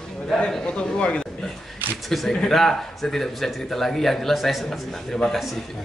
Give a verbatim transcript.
Itu saya kira saya tidak bisa cerita lagi, yang jelas saya sangat senang. Terima kasih.